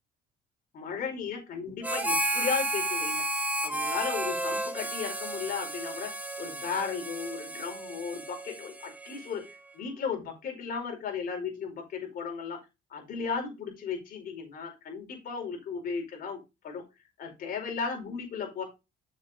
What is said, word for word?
மழை நீர கண்டிப்பா எப்படியாவது சேர்த்து வைங்க. அவங்களால ஒரு சம்பு கட்டி இறக்க முடியல அப்படின்னா கூட, ஒரு பேரலோ, ஒரு ட்ரம்மோ, ஒரு பக்கெட்டோ அட்லீஸ்ட் ஒரு வீட்ல ஒரு பக்கெட் இல்லாம இருக்காது. எல்லார் வீட்லயும் பக்கெட்டு, குடங்கள்லாம். அதுலயாவது புடிச்சு வச்சுட்டீங்கன்னா, கண்டிப்பா உங்களுக்கு உபயோகிக்க தான் படும். அது தேவையில்லாத பூமிக்குள்ள போ